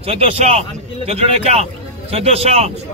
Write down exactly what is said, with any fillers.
চোদ্দশো চোদ্দ টাকা চোদ্দশো